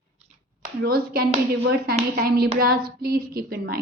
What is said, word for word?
Rose can be reversed anytime, Libras. Please keep in mind.